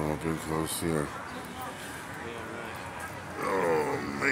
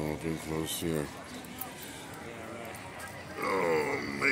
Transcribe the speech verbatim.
Oh, they're close here.